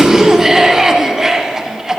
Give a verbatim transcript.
(no speech)